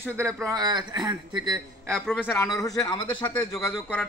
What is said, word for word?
বিশ্ববিদ্যালয় থেকে প্রফেসর আনোয়ার হোসেন আমাদের সাথে যোগাযোগ করার